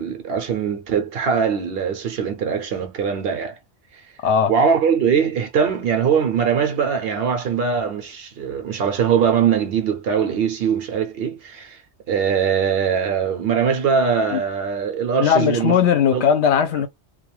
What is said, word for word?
عشان ت- تحقق السوشيال انتراكشن والكلام ده يعني. اه. وعمر برضو ايه اهتم، يعني هو ما رماش بقى، يعني هو عشان بقى مش مش علشان هو بقى مبنى جديد وبتاع والاي يو سي ومش عارف ايه، آه ما رماش بقى لا الارشز مش والمواصفات. مودرن والكلام ده، انا عارف انه